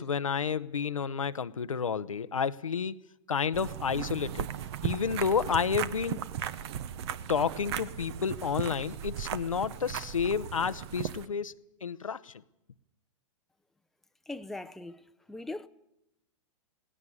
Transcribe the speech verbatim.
when I've been on my computer all day, I feel kind of isolated. Even though I have been talking to people online, it's not the same as face to face interaction. Exactly. Video